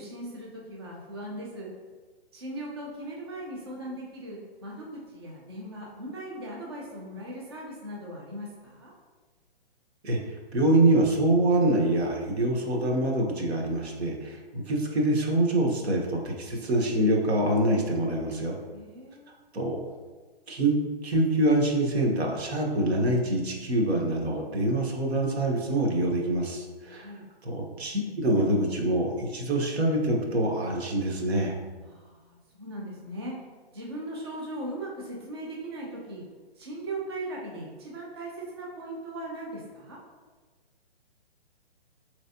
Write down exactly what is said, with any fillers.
診するときは不安です。診療科を決める前に相談できる窓口や電話、オンラインでアドバイスをもらえるサービスなどはありますか？え病院には総合案内や医療相談窓口がありまして、受付で症状を伝えると適切な診療科を案内してもらえますよ。ええ。と、緊救急安心センター、シャープなないちいちきゅうばんなど電話相談サービスも利用できます。はい。と、地域の窓口も一度調べておくと安心ですね。ああ、そうなんですね。自分の症状をうまく説明できないとき、診療科選びで一番大切なポイントは何ですか？